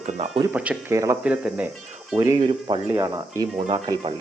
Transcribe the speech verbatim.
ഒരു പക്ഷേ കേരളത്തിലെ തന്നെ ഒരേ ഒരു പള്ളിയാണ് ഈ മൂന്നാക്കൽ പള്ളി.